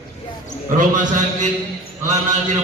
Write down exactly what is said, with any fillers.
Rumah sakit Lana